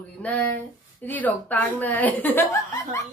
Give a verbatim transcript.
này đi độc tăng này